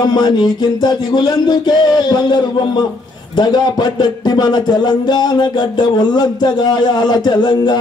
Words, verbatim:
అమ్మ నీకింత దిగులందుకే బంగారు బొమ్మ దగా పడ్డట్టి మన తెలంగాణ గడ్డ ఒళ్ళంత గాయాల తెలంగాణ